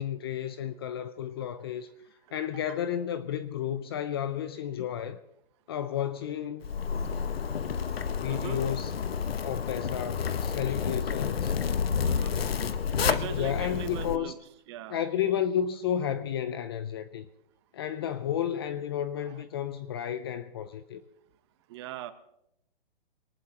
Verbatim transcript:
Dress and colorful clothes and gather in the big groups. I always enjoy uh, watching videos of Paisa celebrations. Yeah, and Exactly, everyone because looks, yeah. everyone looks so happy and energetic, and the whole environment becomes bright and positive. Yeah,